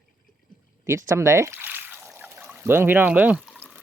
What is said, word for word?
ติดซ้ำใดเบิ้งพี่น้องเบิ้ง